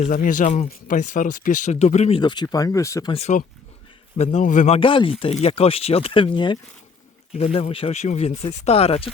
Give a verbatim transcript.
Zamierzam Państwa rozpieszczać dobrymi dowcipami, bo jeszcze Państwo będą wymagali tej jakości ode mnie i będę musiał się więcej starać.